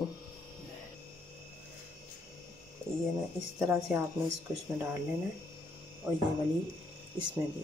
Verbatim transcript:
ये ना इस तरह से आपने इसको इसमें डाल लेना है और ये वाली इसमें भी।